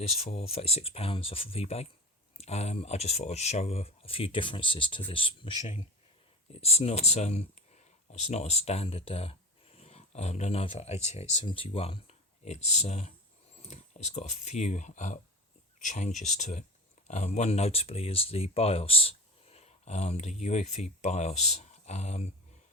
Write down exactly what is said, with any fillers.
this for thirty-six pounds off of eBay. Um, I just thought I'd show a, a few differences to this machine. It's not um, it's not a standard uh, uh, Lenovo eighty-eight seventy-one. It's uh, it's got a few uh, changes to it. Um, one notably is the BIOS, um, the U E F I BIOS. Um,